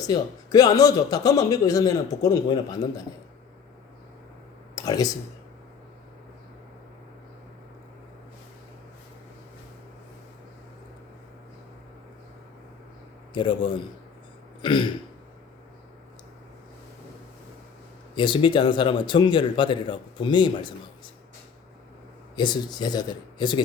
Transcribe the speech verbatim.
그게 안 넣어도 좋다. 그만 믿고 있으면 부끄러운 구원을 받는다네요. 알겠습니다. 여러분, 예수 믿지 않는 사람은 정죄를 받으리라고 분명히 말씀하고 있어요. 예수 제자들, 예수